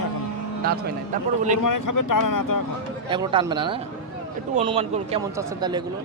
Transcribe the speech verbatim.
দাঁত হয় নাই, তারপরে বলে মানে খাবে টানা না তো এখন এগুলো টানবে না না, একটু অনুমান করুন কেমন চাচ্ছেন তাহলে এগুলো?